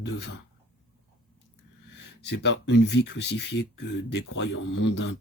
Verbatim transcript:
de vin. C'est par une vie crucifiée que des croyants mondains